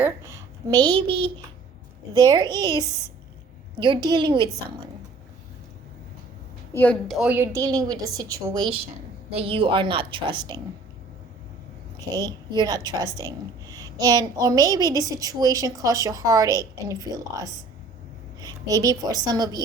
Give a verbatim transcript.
maybe there is, you're dealing with someone. You're, or you're dealing with a situation that you are not trusting. Okay? You're not trusting. And, or maybe the situation caused you heartache and you feel lost. Maybe for some of you,